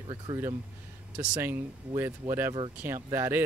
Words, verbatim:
recruit them to sing with whatever camp that is.